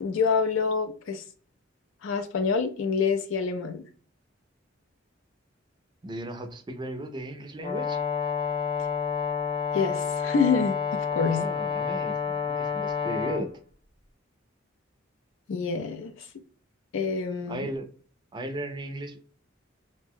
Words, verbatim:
Yo hablo, pues, ajá, español, inglés y alemán. Do you know how to speak very good the English language? Yes, of course. Oh, amazing, amazing. That's pretty good. Yes. I Um, l- I learned English